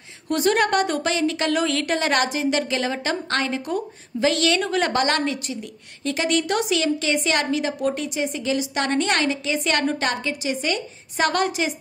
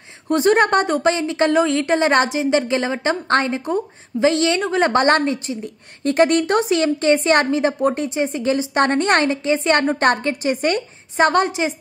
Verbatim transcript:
హుజూరాబాద్ ఉప ఎన్నికల్లో ఈటెల రాజేందర్ గెలవటం ఆయనకు వెయ్యేనుగుల బలాన్నిచ్చింది. ఇక దీంతో సీఎం కేసీఆర్ మీద పోటీ చేసి గెలుస్తానని ఆయన కేసీఆర్ ను టార్గెట్ చేసే సవాల్ చేస్తారు.